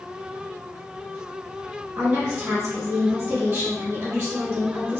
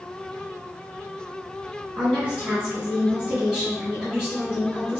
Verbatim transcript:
Our next task is the investigation and the understanding of the